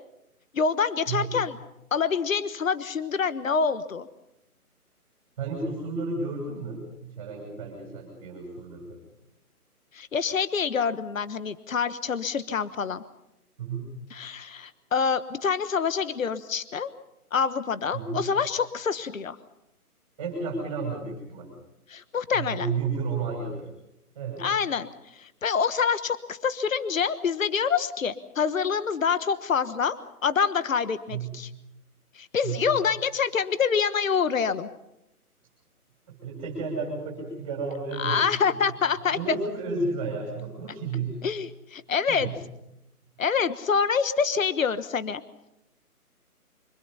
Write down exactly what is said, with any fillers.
Yoldan geçerken alabileceğini sana düşündüren ne oldu? Sen unsurları gördün mü? Çelenk belgesel diyen unsurları. Ya şey diye gördüm ben hani tarih çalışırken falan. Hı hı. Ee, bir tane savaşa gidiyoruz işte Avrupa'da. O savaş çok kısa sürüyor. Eflak falan da büyük ihtimalle. Muhtemelen. Bugünkü Romanya'dır. Evet. Aynen. Ve o savaş çok kısa sürünce biz de diyoruz ki hazırlığımız daha çok fazla. Adam da kaybetmedik. Biz yoldan geçerken bir de Viyana'ya uğrayalım. Tekerlerden paketi yaralanıyor. Evet. Evet. Sonra işte şey diyoruz hani.